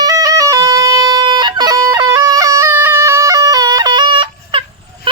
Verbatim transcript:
(no speech)